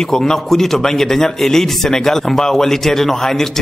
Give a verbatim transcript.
ko ngakkuɗi to banggue dañal e leydi Sénégal mbawa wallitede no hannirte